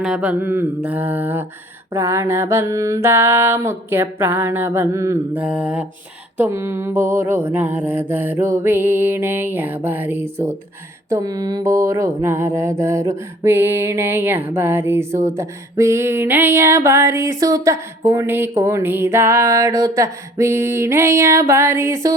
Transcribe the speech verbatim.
ಪ್ರಾಣಬಂಧ ಪ್ರಾಣಬಂಧ ಮುಖ್ಯ ಪ್ರಾಣಬಂಧ ತುಂಬೂರು ನಾರದರು ವೀಣೆಯ ಬಾರಿಸುತ್ತ ತುಂಬೂರು ನಾರದರು ವೀಣೆಯ ಬಾರಿಸುತ್ತ ವೀಣೆಯ ಬಾರಿಸುತ್ತ ಕುಣಿ ಕುಣಿದಾಡುತ್ತ ವೀಣೆಯ ಬಾರಿಸುತ್ತ